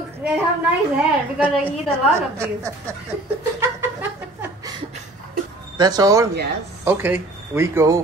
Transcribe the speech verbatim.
They have nice hair because I eat a lot of these. That's all? Yes. Okay, we go.